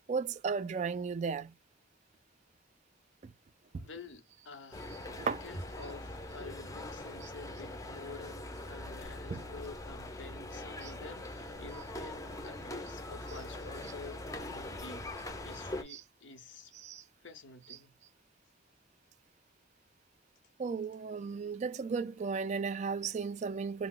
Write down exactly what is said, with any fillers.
What's uh, drawing you there? Well, uh, I can't help uh, noticing something about uh, the handful of tiny cities that it, it appears much closer to the history is fascinating. Oh, um, that's a good point, and I have seen some incredible